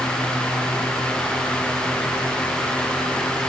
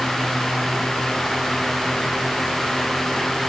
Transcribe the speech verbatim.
(no speech)